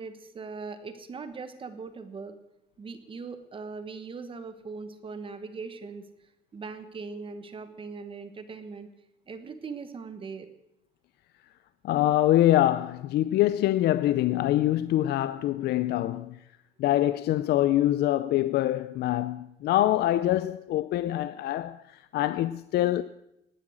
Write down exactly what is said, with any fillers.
It's uh, it's not just about a work. We you uh, we use our phones for navigations, banking, and shopping and entertainment. Everything is on there. Uh, oh yeah, G P S changed everything. I used to have to print out directions or use a paper map. Now I just open an app and it still